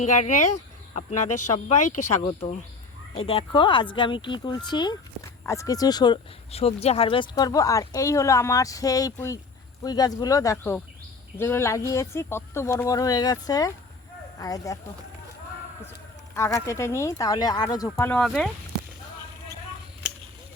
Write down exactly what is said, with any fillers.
গার্ডেনে আপনাদের সবাইকে স্বাগত। এই দেখো আজকে আমি কি তুলছি, আজ কিছু সবজি হারভেস্ট করব। আর এই হলো আমার সেই পুঁই পুঁই গাছগুলো, দেখো যেগুলো লাগিয়েছি কত বড় বড় হয়ে গেছে। আর দেখো কিছু আগা কেটে নিই, তাহলে আরও ঝোপালো হবে।